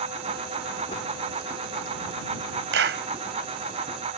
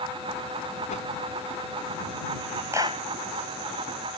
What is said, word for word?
(no speech)